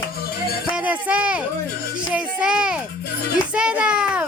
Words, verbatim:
P D C, G C y Z.